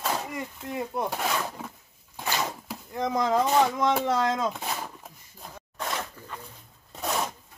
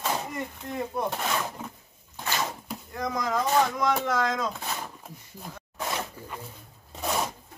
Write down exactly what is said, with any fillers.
Ít đi cô. Em mà nó oan oan lại nó.